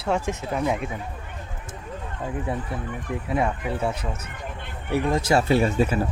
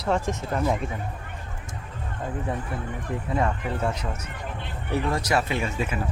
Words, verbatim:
আছে সেটা আমি আগে জানি আগে জানতাম না যে এখানে আপেল গাছও আছে। এগুলো হচ্ছে আপেল গাছ, দেখে না।